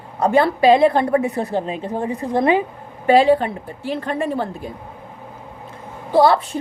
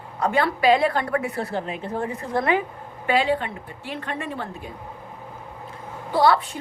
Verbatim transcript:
अभी हम पहले खंड पर डिस्कस कर रहे हैं। किस वक्त डिस्कस कर रहे हैं? पहले खंड पे। तीन खंड निबंध के। तो आप